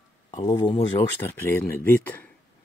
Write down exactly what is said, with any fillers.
ali ovo može oštar predmet biti.